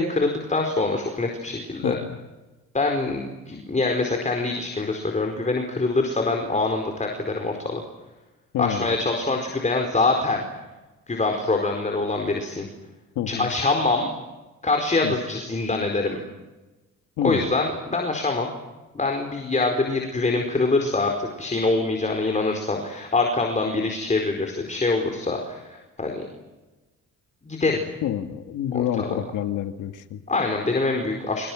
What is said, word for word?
kırıldıktan sonra çok net bir şekilde Hı. ben yani mesela kendi ilişkimde söylüyorum, güvenim kırılırsa ben anında terk ederim ortalığı. Hı. Aşmaya çalışmam çünkü ben zaten güven problemleri olan birisiyim. Hı. Aşamam, karşıya da zindan ederim. Hı. O yüzden ben aşamam. Ben bir yerde bir güvenim kırılırsa, artık bir şeyin olmayacağına inanırsam, arkamdan bir iş çevrilirse, bir şey olursa hani giderim. Hı. Güven problemleri diyorsun. Aynen, benim en büyük aşk